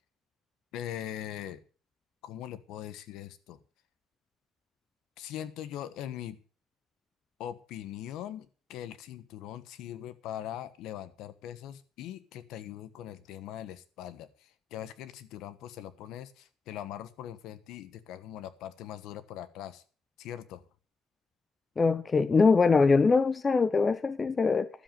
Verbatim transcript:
Eh, ¿cómo le puedo decir esto? Siento yo en mi opinión que el cinturón sirve para levantar pesos y que te ayude con el tema de la espalda. Ya ves que el cinturón pues te lo pones, te lo amarras por enfrente y te cae como la parte más dura por atrás, ¿cierto? Ok, no, bueno, yo no lo he usado, te voy a ser sincera.